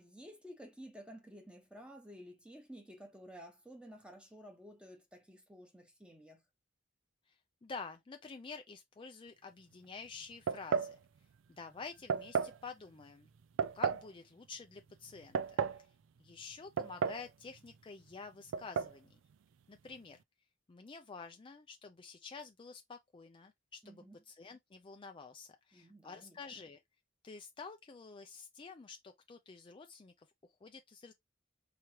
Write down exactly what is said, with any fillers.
Есть ли какие-то конкретные фразы или техники, которые особенно хорошо работают в таких сложных семьях? Да, например, используй объединяющие фразы. Давайте вместе подумаем, как будет лучше для пациента. Еще помогает техника «я» высказываний. Например, мне важно, чтобы сейчас было спокойно, чтобы Мгм. пациент не волновался. М, А Да, замечательно. расскажи, ты сталкивалась с тем, что кто-то из родственников уходит из